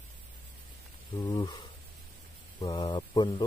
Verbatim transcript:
Uh, babon lho.